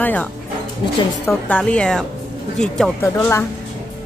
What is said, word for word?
呀，你真是到大理，一脚得着了。